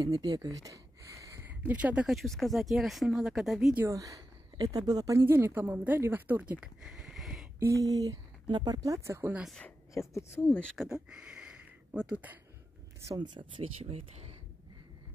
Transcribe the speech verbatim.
Не бегают. Девчата, хочу сказать, я снимала когда видео, это было понедельник, по-моему, да, или во вторник. И на парплацах у нас, сейчас тут солнышко, да, вот тут солнце отсвечивает.